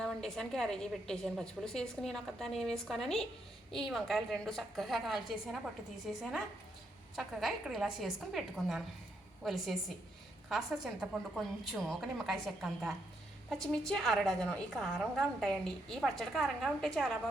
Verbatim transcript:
వండేసాను, carriage పెట్టేసాను. పచ్చిపులుసు వేసుకుని నేను ఒకదాన్ని ఏం వేసుకోనని ఈ వంకాయలు రెండు చక్కగా కాల్చేసానా, పట్టు తీసేసానా, చక్కగా ఇక్కడ ఇలా చేసుకుని పెట్టుకున్నాను. ఒలిసేసి కాస్త చింతపండు కొంచెం, ఒక నిమ్మకాయ చెక్క అంతా, పచ్చిమిర్చి అర డజను. ఈ కారంగా ఉంటాయండి, ఈ పచ్చడి కారంగా ఉంటే చాలా బాగుంటుంది.